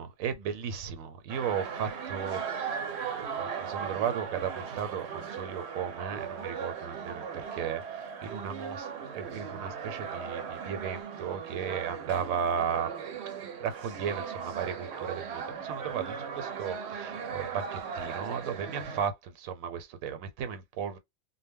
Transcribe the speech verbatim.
è bellissimo. Io ho fatto, mi sono trovato catapultato, non so io come, eh, non mi ricordo nemmeno il perché, in una, mos- in una specie di, di- di evento che andava, raccoglieva insomma varie culture del mondo. Mi sono trovato su questo eh, banchettino dove mi ha fatto insomma questo tè, lo metteva in polvere